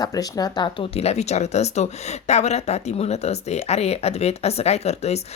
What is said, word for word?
असा प्रश्न आता तो तिला विचारत असतो. त्यावर आता ती म्हणत असते, अरे अद्वैत असं काय करतोयस,